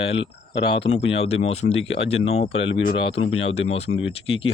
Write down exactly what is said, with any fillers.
ਰਾਤ ਨੂੰ ਪੰਜਾਬ ਦੇ ਮੌਸਮ ਦੀ ਕਿ ਅੱਜ ਨੌ ਅਪ੍ਰੈਲ ਵੀਰੋ ਰਾਤ ਨੂੰ ਪੰਜਾਬ ਦੇ ਮੌਸਮ ਦੇ ਵਿੱਚ ਕੀ ਕੀ